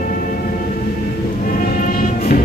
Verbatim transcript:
(no speech)